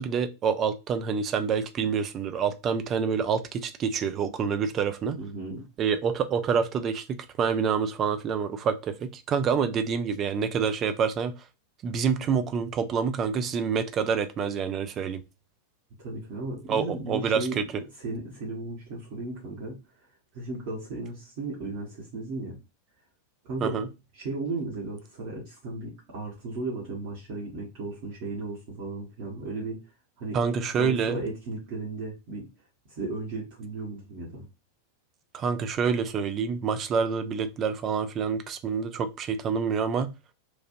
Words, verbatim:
Bir de o alttan, hani, sen belki bilmiyorsundur, alttan bir tane böyle alt geçit geçiyor okulun öbür tarafına. Hı hı. Eee, o ta o tarafta da, işte, kütüphane binamız falan filan var ufak tefek. Kanka ama dediğim gibi, yani, ne kadar şey yaparsan yap, bizim tüm okulun toplamı kanka sizin met kadar etmez yani öyle söyleyeyim. Tabii ki ama O o bir de o biraz şey kötü. seni, seni bulmuşken sorayım kanka. Siz şimdi Galatasaray Üniversitesi'nin üniversitesinizin ya. Hı Kanka hı. şey oluyor mu mesela Galatasaray açısından bir artınız oluyor mu? Atıyorum maçlara gitmekte olsun, şeyde olsun falan filan. Öyle bir hani Kanka şöyle Galatasaray etkinliklerinde bir size öncelik tanınıyor mu diyeyim ya da. kanka şöyle söyleyeyim, maçlarda biletler falan filan kısmında çok bir şey tanınmıyor ama